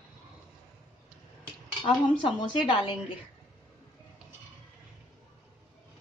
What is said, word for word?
अब हम समोसे डालेंगे।